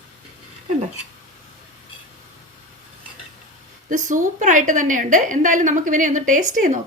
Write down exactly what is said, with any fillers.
കണ്ടോ, ഇത് സൂപ്പറായിട്ട് തന്നെയുണ്ട്. എന്തായാലും നമുക്ക് ഇവനെ ഒന്ന് ടേസ്റ്റ് ചെയ്ത് നോക്കാം.